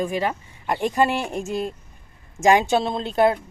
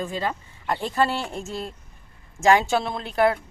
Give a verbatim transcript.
Aloe vera. আর এখানে এই যে জায়ান্ট চন্দ্রমল্লিকার